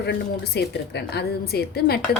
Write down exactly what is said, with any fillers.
ரெண்டு மூணு சேர்த்துருக்குறேன். அதுவும் சேர்த்து மற்றது